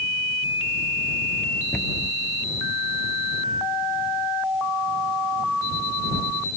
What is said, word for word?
(no speech)